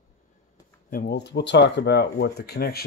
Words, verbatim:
And we'll, we'll talk about what the connection